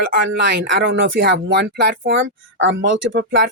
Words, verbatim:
online. I don't know if you have one platform or multiple platforms.